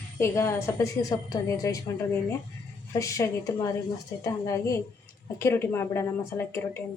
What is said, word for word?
ಈಗ ಸಬ್ಬಸಿಗೆ ಸೊಪ್ಪು ತಂದಿದ್ರೆ ಯಜಮಾನ್ರು ನಿನ್ನೆ ಫ್ರೆಶ್ ಆಗೈತೆ, ಮಾರಿ ಮಸ್ತ್ ಐತೆ. ಹಾಗಾಗಿ ಅಕ್ಕಿ ರೊಟ್ಟಿ ಮಾಡಿಬಿಡೋಣ, ಮಸಾಲೆ ಅಕ್ಕಿ ರೊಟ್ಟಿ ಅಂತ